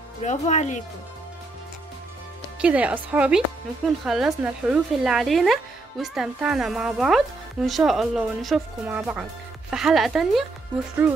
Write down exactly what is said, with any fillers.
برافو عليكم. كده يا اصحابي نكون خلصنا الحروف اللي علينا واستمتعنا مع بعض، وان شاء الله نشوفكم مع بعض في حلقة تانية وفروض